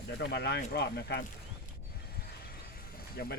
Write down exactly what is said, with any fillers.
เดี๋ยวต้องมาล้างอีกรอบนะครับยังไม่